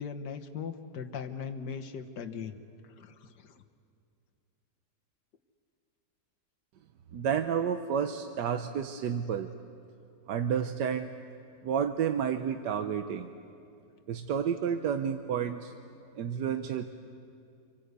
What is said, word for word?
their next move, the timeline may shift again. Then our first task is simple: understand what they might be targeting. Historical turning points, influential